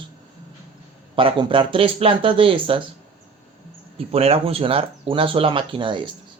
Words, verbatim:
para comprar tres plantas de estas y poner a funcionar una sola máquina de estas.